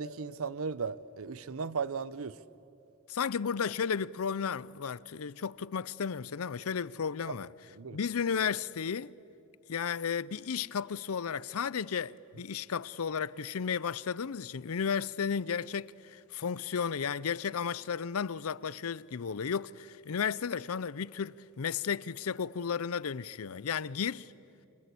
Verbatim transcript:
insanları da ışığından faydalandırıyorsun. Sanki burada şöyle bir problem var. Çok tutmak istemiyorum seni ama şöyle bir problem var. Biz üniversiteyi yani bir iş kapısı olarak, sadece bir iş kapısı olarak düşünmeye başladığımız için üniversitenin gerçek fonksiyonu, yani gerçek amaçlarından da uzaklaşıyoruz gibi oluyor. Yok, üniversiteler şu anda bir tür meslek yüksek okullarına dönüşüyor. Yani gir,